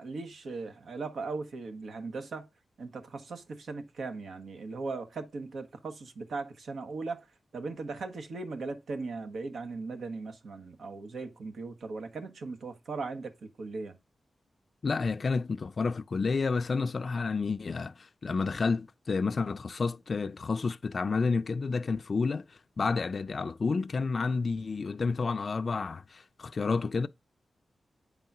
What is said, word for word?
ماليش علاقة أوي في بالهندسة. أنت تخصصت في سنة كام يعني، اللي هو خدت أنت التخصص بتاعك في سنة أولى؟ طب أنت دخلتش ليه مجالات تانية بعيد عن المدني مثلا، أو زي الكمبيوتر، ولا كانتش متوفرة عندك في الكلية؟ لا، هي كانت متوفرة في الكلية، بس أنا صراحة يعني آه، لما دخلت آه، مثلا اتخصصت آه، التخصص بتاع مدني وكده، ده كان في أولى بعد إعدادي على طول. كان عندي قدامي طبعا أربع اختيارات وكده.